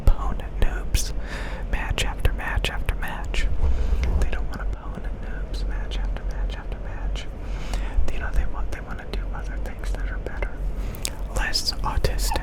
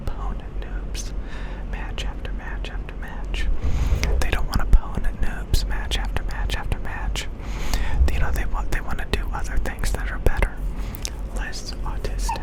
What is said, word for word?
pwn noobs match after match after match. They don't want to pwn noobs match after match after match. You know, they want they want to do other things that are better, less autistic.